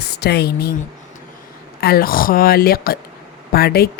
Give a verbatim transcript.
abstaining. Al-Khaliq, படைக்க